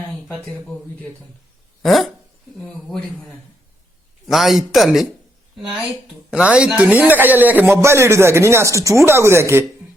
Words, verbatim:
ನಾ ಇತ್ತಲ್ಲಿ ನಾ ಇತ್ತು ನಿಂದ ಕೈಯಲ್ಲಿ ಯಾಕೆ ಮೊಬೈಲ್ ಹಿಡಿದು ಯಾಕೆ ನೀನು ಅಷ್ಟು ಚೂಡಾಗುದು ಯಾಕೆ?